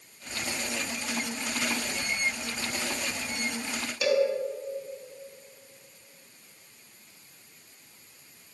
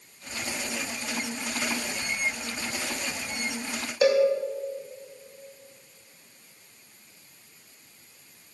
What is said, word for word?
(no speech)